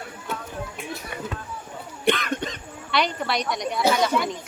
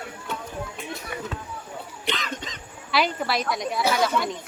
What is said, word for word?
Ay, kabayo talaga. Akala ko manisa.